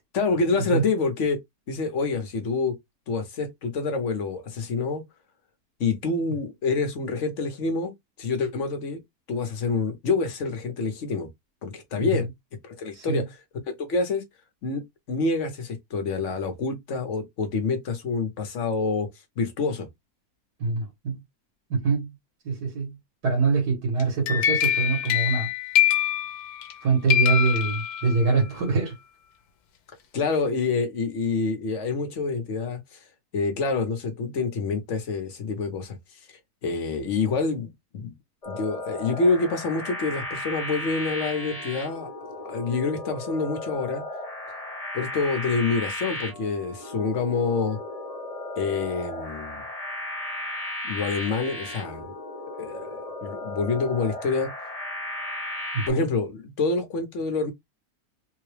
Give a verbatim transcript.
Claro, porque te lo hacen a ti, porque dice, oye, si tú, tu, ancest- tu tatarabuelo asesinó y tú eres un regente legítimo, si yo te mato a ti, tú vas a ser un... Yo voy a ser el regente legítimo, porque está Ujú. bien, es parte de la historia. Sí, Entonces, ¿tú qué haces? N- Niegas esa historia, la, la oculta o, o te inventas un pasado virtuoso. ujú, ujú. Sí, sí, sí. Para no legitimar ese proceso, pues no como una fuente viable de, de llegar al poder. Claro, y, eh, y, y- y hay mucha identidad. Eh, claro, no sé, tú te, te inventas ese, ese tipo de cosas. Eh, y igual, yo, eh, yo creo que pasa mucho que las personas vuelven a la identidad. eh, Yo creo que está pasando mucho ahora por esto de la inmigración, porque supongamos eh, los alemanes, o sea, eh, volviendo como a la historia, por Ujú. ejemplo, todos los cuentos de los